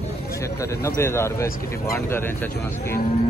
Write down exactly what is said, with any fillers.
Check करें, नब्बे हज़ार रुपये इसकी डिमांड कर रहे हैं चाचू की।